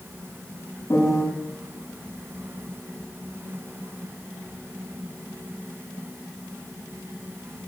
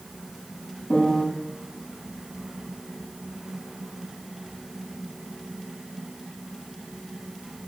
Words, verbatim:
(no speech)